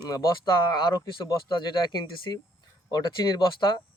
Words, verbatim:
বস্তা আরও কিছু বস্তা যেটা কিনতেছি ওটা চিনির বস্তা